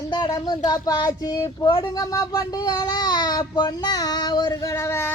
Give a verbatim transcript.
இந்த இடமும் தப்பாச்சு போடுங்கம்மா பண்டிகளை பொண்ணா ஒரு கடவை.